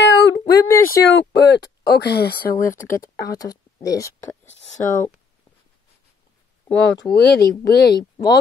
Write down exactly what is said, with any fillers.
Dude, we miss you, but okay, so we have to get out of this place. So, well, it's really, really